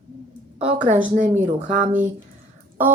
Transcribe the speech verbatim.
okrężnymi ruchami